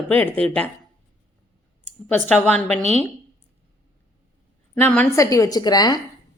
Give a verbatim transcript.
இப்போ எடுத்துக்கிட்டேன். இப்போ ஸ்டவ் ஆன் பண்ணி நான் மண் சட்டி வச்சுக்கிறேன்.